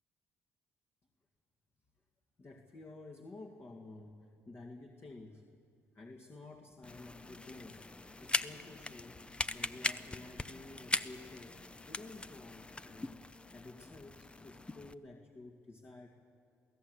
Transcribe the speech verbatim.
That fear is more common than you think, and it's not a sign of weakness. It's simply shows that we are imagining a future we don't want, and that itself is proof that you decide